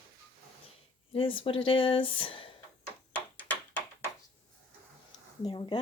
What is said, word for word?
It is what it is. There we go.